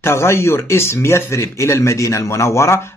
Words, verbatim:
تغير اسم يثرب إلى المدينة المنورة